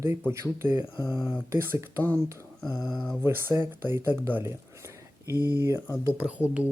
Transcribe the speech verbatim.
людей почути «ти сектант», «ви секта» і так далі. І до приходу